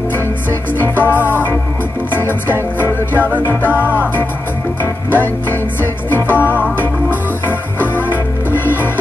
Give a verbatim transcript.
nineteen sixty-four, see them skank through the Covent Door. nineteen sixty-four.